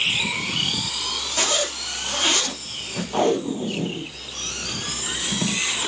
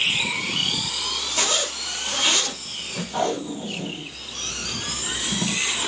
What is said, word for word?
(no speech)